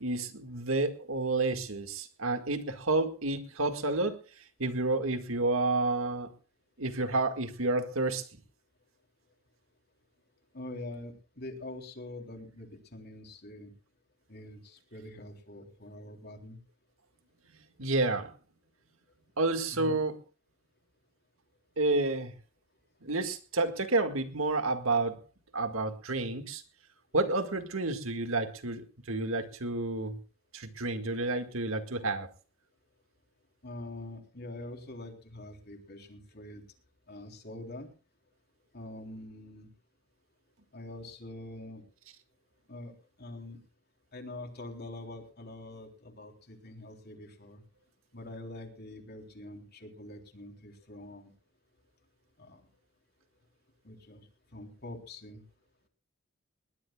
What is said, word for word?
is delicious, and it help it helps a lot if you if you are if you're ha- if you are thirsty. Oh yeah, they also the, the vitamins uh, is pretty helpful for our body. Yeah. Mhm. Also, uh, let's talk, talk a bit more about about drinks. What other drinks do you like to do you like to to drink? Do you like do you like to have? Uh, yeah, I also like to have the passion fruit uh, soda. Um, I also uh, um, I know I talked a lot about a lot about eating healthy before, but I like the Belgian chocolate smoothie from uh, which was from Popsy.